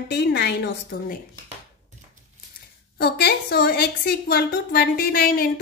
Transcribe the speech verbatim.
Twenty nine వస్తుంది. Okay, so X equal to twenty nine into